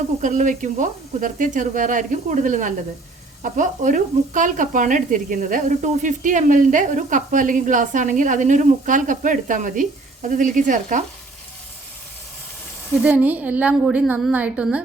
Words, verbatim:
കുക്കറിൽ വെക്കുമ്പോൾ കുതിർത്തിയ ചെറുപയറായിരിക്കും കൂടുതൽ നല്ലത്. അപ്പോൾ ഒരു മുക്കാൽ കപ്പാണ് എടുത്തിരിക്കുന്നത്. ഒരു ടു ഫിഫ്റ്റി എം എല്ലിൻ്റെ ഒരു കപ്പ് അല്ലെങ്കിൽ ഗ്ലാസ് ആണെങ്കിൽ അതിനൊരു മുക്കാൽ കപ്പ് എടുത്താൽ മതി. അത് ഇതിലേക്ക് ചേർക്കാം. ഇതിനി എല്ലാം കൂടി നന്നായിട്ടൊന്ന്